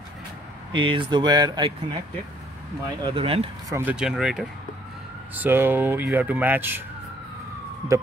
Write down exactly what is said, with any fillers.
is the where I connected my other end from the generator. So you have to match the